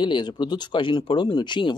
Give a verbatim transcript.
Beleza, o produto ficou agindo por um minutinho.